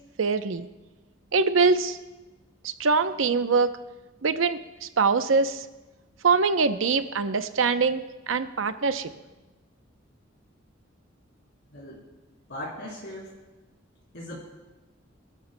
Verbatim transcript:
fairly. It builds strong teamwork between spouses, forming a deep understanding and partnership. Well, partnership is a